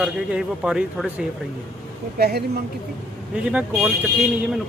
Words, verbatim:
ਕਰਕੇ ਕਿ ਇਹ ਵਪਾਰੀ ਥੋੜੇ ਸੇਫ ਰਹੀਏ। ਕੋਈ ਪੈਸੇ ਦੀ ਮੰਗ ਕੀਤੀ? ਨਹੀਂ ਜੀ, ਮੈਂ ਕੋਲ ਚੱਕੀ ਨਹੀਂ ਜੀ, ਮੈਨੂੰ